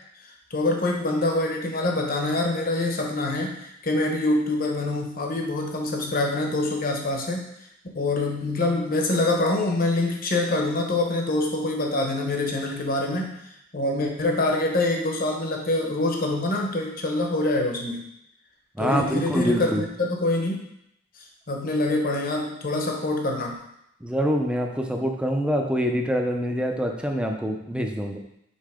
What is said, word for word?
तो अगर कोई बंदा हो एडिटिंग वाला, बताना यार, मेरा ये सपना है कि मैं भी यूट्यूबर बनूँ। अभी बहुत कम सब्सक्राइबर हैं, दो सौ के आसपास है, और मतलब वैसे लगा पड़ा हूँ। मैं लिंक शेयर कर दूँगा, तो अपने दोस्तों को ही बता देना मेरे चैनल के बारे में। और मेरा टारगेट है एक दो साल में लग के रोज़ करूँगा ना, तो इंशाल्लाह हो जाएगा उसमें। तो हाँ ये धीरे बिल्कुल धीरे कर बिल्कुल। लेगा तो कोई नहीं, अपने लगे पड़े यार, थोड़ा सपोर्ट करना। ज़रूर मैं आपको सपोर्ट करूंगा, कोई एडिटर अगर मिल जाए तो अच्छा, मैं आपको भेज दूंगा।